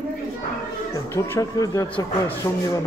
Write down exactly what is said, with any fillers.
Jel Turčak ili djeca koja je sumnjiva